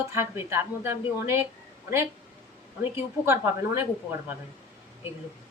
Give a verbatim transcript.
থাকবে, তার মধ্যে আপনি অনেক অনেক অনেক উপকার পাবেন, অনেক উপকার পাবেন এগুলো।